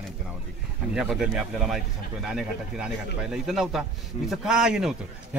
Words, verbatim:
नाण्याच्या नावाची आणि याबद्दल मी आपल्याला माहिती सांगतोय. नाणेघाटाची नाणेघाट पाहिला इथं नव्हता, इथं काही नव्हतं.